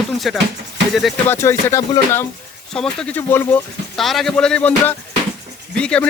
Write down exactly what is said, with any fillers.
নতুন set up, এই যে দেখতে পাচ্ছ এই সেট আপগুলোর নাম সমস্ত কিছু বলবো। তার আগে বলে দিই বন্ধুরা, বি ক্যাবিনেট